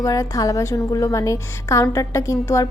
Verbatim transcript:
এবার থালা বাসনগুলো মানে কাউন্টারটা কিন্তু আর